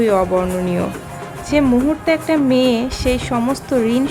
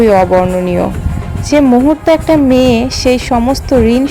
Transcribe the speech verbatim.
অবর্ণনীয়। যে মুহূর্তে একটা মেয়ে সেই সমস্ত ঋণ